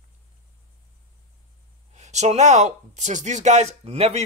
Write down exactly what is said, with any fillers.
So now, since these guys never